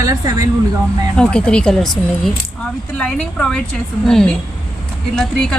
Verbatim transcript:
Colours available గా ఉన్నాయి. Okay, three colours ఉన్నాయి. విత్ లైనింగ్ ప్రొవైడ్ చేస్తుందండి. ఇలా త్రీ